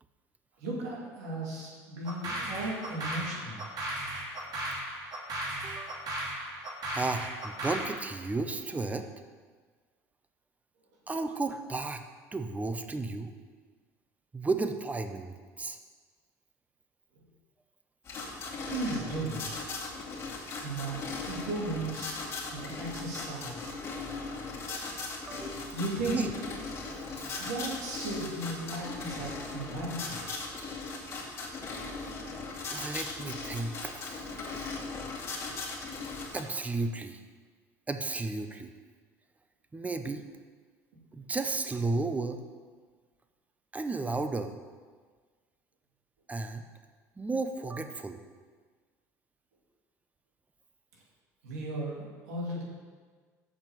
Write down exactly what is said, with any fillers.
Yoga as being all emotional. Ah, don't get used to it. I'll go back to roasting you within five minutes. Please do. My ego needs my exercise. You think that suit me as embarrassing? Let me think. Absolutely. Absolutely. Maybe just slower and louder and more forgetful. We are already